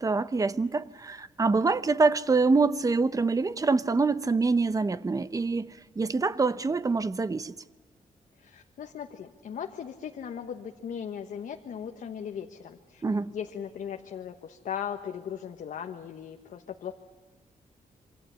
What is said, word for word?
Так, ясненько. А бывает ли так, что эмоции утром или вечером становятся менее заметными? И если да, то от чего это может зависеть? Ну смотри, эмоции действительно могут быть менее заметны утром или вечером. Мгм. Если, например, человек устал, перегружен делами или просто плохо